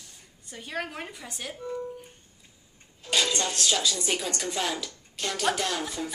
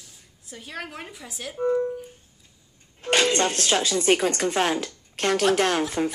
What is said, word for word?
So here I'm going to press it. Self-destruction sequence confirmed. Counting what? down from